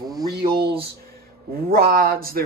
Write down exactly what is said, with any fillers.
reels, rods.